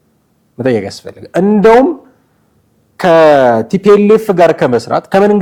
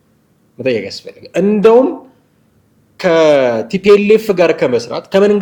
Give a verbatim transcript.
መጠየቅ ያስፈልጋል። እንደውም ከቲፒኤልኤፍ ጋር ከመስራት ከመንግስት